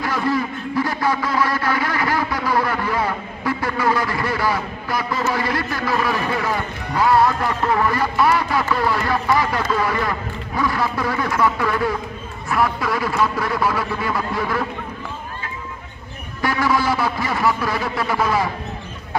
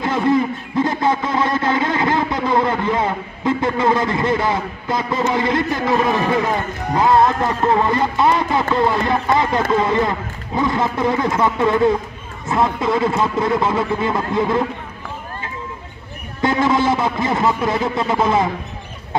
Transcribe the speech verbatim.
जी जिसे काको वाले चल गए खेल तीन ओवर दिया भी तीन ओवर की खेड आ काको वाली नहीं तीन ओवर की खेड आ वाह काको वालिया आ काको वालिया आ काको वालिया हूँ सत्त रह गए सत्त रह गए सत्त रह गए सत्त रह गए बॉल कितनी बाकी है फिर तीन बॉल बाकी है सत्त रह गए तीन बॉल